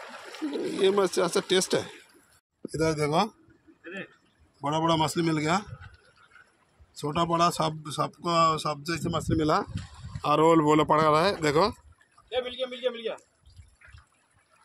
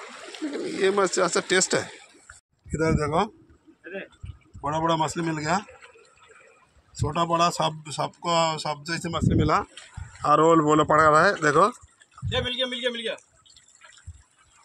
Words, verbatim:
ये मस्त अच्छा टेस्ट है। इधर देखो बड़ा बड़ा मछली मिल गया, छोटा बड़ा सब सबको सब जैसे मछली मिला। और रोल बोलो पड़ रहा है, देखो ये मिल गया मिल गया मिल गया